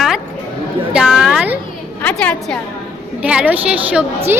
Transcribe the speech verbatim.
ভাত, ডাল, আচ্ছা আচ্ছা ঢ্যাঁড়সের সবজি